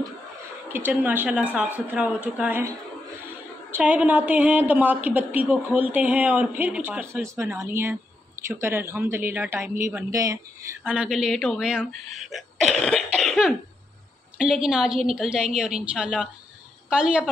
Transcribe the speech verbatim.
Kitchen माशाल्लाह साफ़ सुथरा हो चुका है। चाय बनाते हैं, दिमाग की बत्ती को खोलते हैं और फिर कुछ पार्सल्स बना लिए हैं। शुक्र अल्हम्दुलिल्लाह टाइमली बन गए हैं, हालांकि लेट हो गए हम लेकिन आज ये निकल जाएंगे और इंशाल्लाह कल या